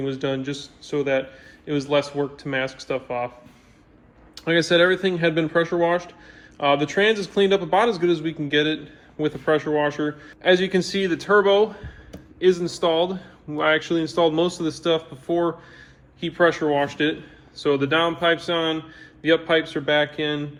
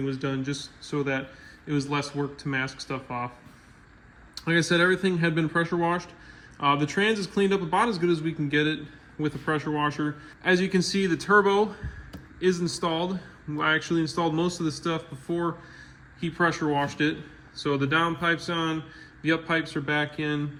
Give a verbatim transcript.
was done, just so that it was less work to mask stuff off. Like I said, everything had been pressure washed. Uh, the trans is cleaned up about as good as we can get it with a pressure washer. As you can see, the turbo is installed. I actually installed most of the stuff before he pressure washed it. So the down pipe's on, the up pipes are back in.